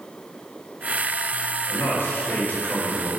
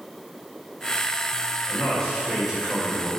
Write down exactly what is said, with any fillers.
I'm not afraid to call you.